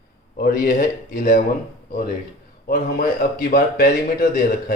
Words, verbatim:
और ये है इलेवन और एट। और हमें अब की बार पेरीमीटर दे रखा है